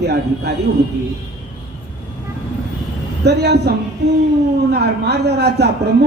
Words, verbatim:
अधिकारी होते. तर या संपूर्ण आरमारदाराचा प्रमुख